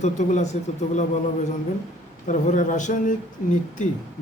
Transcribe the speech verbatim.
তথ্যগুলো আছে তথ্যগুলো ভালোভাবে জানবেন। তারপরে রাসায়নিক নীতি